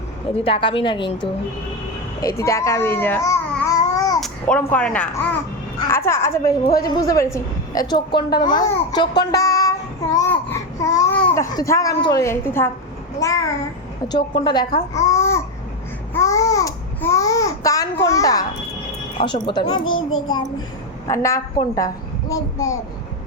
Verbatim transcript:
তুই তাকাবি না কিন্তু, এই তুই তাকাবি না, ওরম করে না। আচ্ছা আচ্ছা বেশ হয়েছে, বুঝতে পেরেছি। চোখ কোনটা তোমার? চোখ কোনটা? তুই থাক, আমি চলে যাই, তুই থাক। চোখ কোনটা দেখা? কান কোনটা? অসভ্যতা। আর নাক কোনটা?